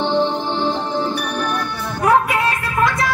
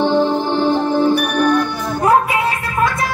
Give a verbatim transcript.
(no speech)